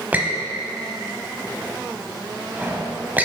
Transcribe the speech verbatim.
(no speech)